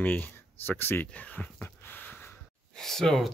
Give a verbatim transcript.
me succeed. So